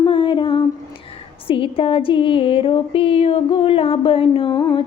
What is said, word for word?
Ram. સીતાજીએ રોપ્યો ગુલાબનો